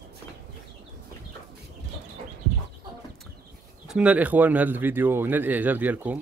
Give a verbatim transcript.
نتمنى الاخوان من هذا الفيديو نال الاعجاب ديالكم.